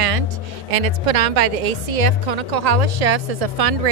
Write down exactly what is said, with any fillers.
And it's put on by the A C F Kona Kohala Chefs as a fundraiser.